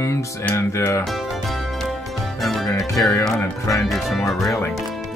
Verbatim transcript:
and uh, then we're going to carry on and try and do some more railing.